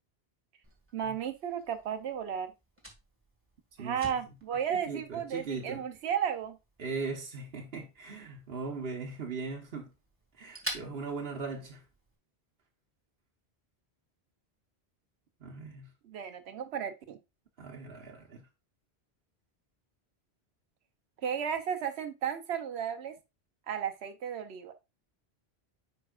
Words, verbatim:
Mamífero capaz de volar. Sí, sí, Ah, sí. voy Es a decir chiquito, es por decir, el chiquito. murciélago. Ese. Hombre, bien. Llevas una buena racha. A ver, Bueno, tengo para ti. a ver, a ver, a ver. ¿Qué grasas hacen tan saludables al aceite de oliva?